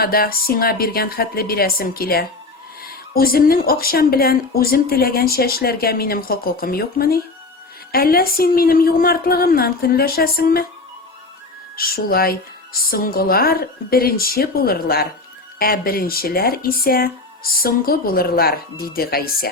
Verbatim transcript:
да сиңа биргән хәтле бирәсем килә. Үземнең акчам белән үзем теләгәнчә эшләргә минем хокукым юкмыни? Әллә син минем юмартлыгымнан көнләшәсеңме? Шулай, соңгылар беренче булырлар, ә беренчеләр исә соңгы булырлар, диде Гайса.